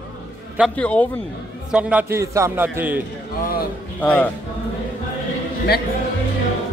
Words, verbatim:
ทำที่โอเว่นสองนาทีสามนาทีเออแม็ก